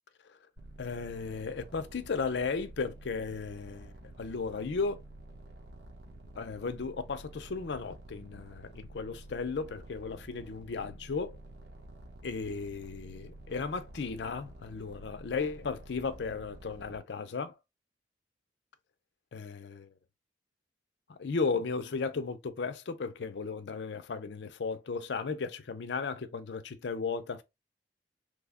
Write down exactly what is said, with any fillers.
Eh, è partita da lei perché allora io eh, vedo- ho passato solo una notte in, in quell'ostello perché ero alla fine di un viaggio e, e la mattina allora lei partiva per tornare a casa. eh, io mi ero svegliato molto presto perché volevo andare a farmi delle foto. Sai, a me piace camminare anche quando la città è vuota,